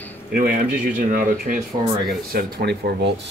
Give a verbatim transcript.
Anyway, I'm just using an auto transformer. I got it set at twenty-four volts.